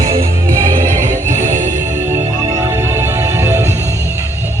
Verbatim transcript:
(no speech)